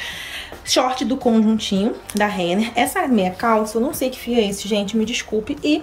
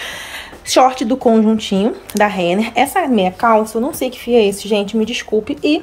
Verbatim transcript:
Short do conjuntinho da Renner. Essa meia calça, eu não sei que fio é esse, gente, me desculpe. E